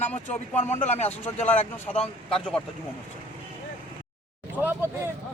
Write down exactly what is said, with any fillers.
নাম হচ্ছে অভিক কুমার মণ্ডল, আমি আসানসোল জেলার একজন সাধারণ কার্যকর্তা যুব মোর্চা সভাপতি।